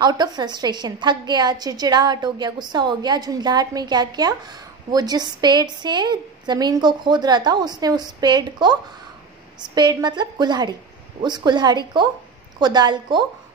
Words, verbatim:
out of frustration, थक गया, चिड़चिड़ाहट हो गया, गुस्सा हो गया, झुंझलाहट में क्या किया, वो जिस पेड़ से ज़मीन को खोद रहा था उसने उस पेड़ को, पेड़ मतलब कुल्हाड़ी, उस कुल्हाड़ी को, कोदाल को